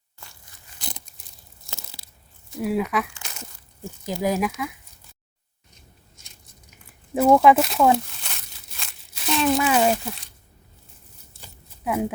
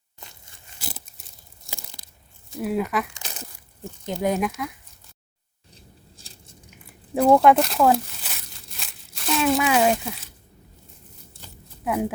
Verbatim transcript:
นะคะเก็บเลยนะคะดูค่ะทุกคนแห้งมากเลยค่ะ